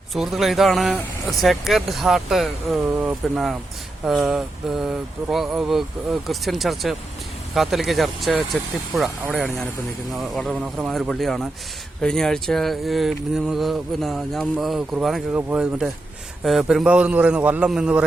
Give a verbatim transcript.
സുഹൃത്തുക്കളെ, ഇതാണ് Sacred heart പിന്നെ Christian church, Catholic church Chethipuzha, അവിടെയാണ് ഞാനിപ്പോൾ നിൽക്കുന്നത്. വളരെ മനോഹരമായൊരു പള്ളിയാണ്. കഴിഞ്ഞ ആഴ്ച നമുക്ക് പിന്നെ ഞാൻ കുർബാനയ്ക്കൊക്കെ പോയത് മറ്റേ പെരുമ്പാവൂർ എന്ന് പറയുന്ന വല്ലം എന്ന് പറയുന്നത്